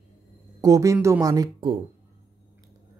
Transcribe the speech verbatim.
Govinda Manikya.